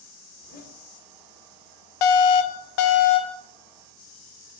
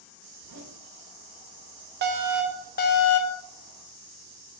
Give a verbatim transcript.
(no speech)